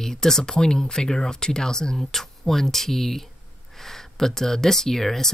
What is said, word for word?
disappointing figure of two thousand twenty, but uh, this year is